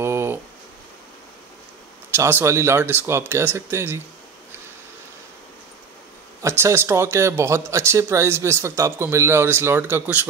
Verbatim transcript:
तो चांस वाली लाट इसको आप कह सकते हैं जी। अच्छा स्टॉक है, बहुत अच्छे प्राइस पे इस वक्त आपको मिल रहा है और इस लॉट का कुछ